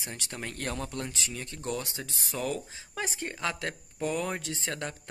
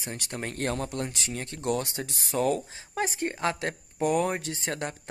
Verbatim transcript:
também, e é uma plantinha que gosta de sol, mas que até pode se adaptar